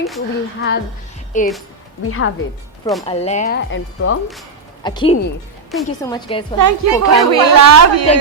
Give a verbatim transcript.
We have it. We have it from Alea and from Akinyi. Thank you so much, guys, for, Thank you for coming. We love you. Thank